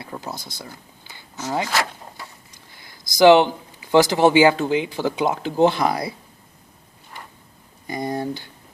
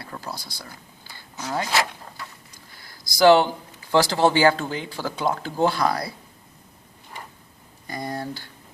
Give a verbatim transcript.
microprocessor. All right. So first of all, we have to wait for the clock to go high, and